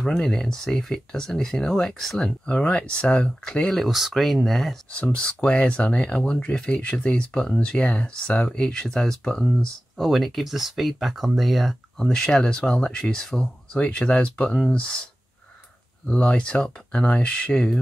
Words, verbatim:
Running it and see if it does anything. Oh, excellent. Alright, so clear little screen there, some squares on it. I wonder if each of these buttons, yeah, so each of those buttons. Oh, and it gives us feedback on the uh, on the shell as well. That's useful. So each of those buttons light up, and I assume